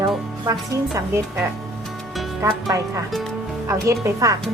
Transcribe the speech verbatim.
แล้ววัคซีนสำเร็จก็กลับไปค่ะเอาเฮ็ดไปฝาก